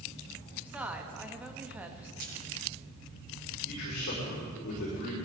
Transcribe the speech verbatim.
Besides, I have only heard... Eat your supper with a grin.